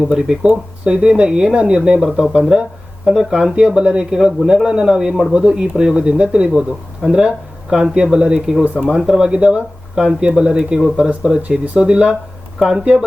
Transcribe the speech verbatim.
ಬರಿಬೇಕು. ಸೊ ಇದರಿಂದ ಏನ ನಿರ್ಣಯ ಬರ್ತಾವಪ್ಪ ಅಂದ್ರೆ ಅಂದ್ರೆ ಕಾಂತೀಯ ಬಲರೇಖೆಗಳ ಗುಣಗಳನ್ನು ನಾವು ಏನು ಮಾಡ್ಬೋದು ಈ ಪ್ರಯೋಗದಿಂದ ತಿಳಿಬೋದು. ಅಂದ್ರೆ ಕಾಂತೀಯ ಬಲರೇಖೆಗಳು ಸಮಾಂತರವಾಗಿದ್ದಾವೆ, ಕಾಂತೀಯ ಬಲರೇಖೆಗಳು ಪರಸ್ಪರ ಛೇದಿಸೋದಿಲ್ಲ, ಕಾಂತೀಯ